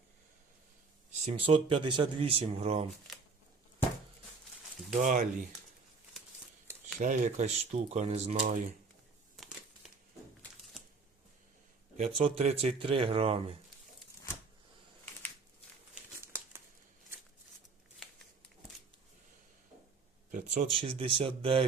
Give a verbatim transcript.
сімсот п'ятдесят вісім грам. Далі. Ще якась штука, не знаю. п'ятсот тридцять три грами. п'ятсот шістдесят дев'ять.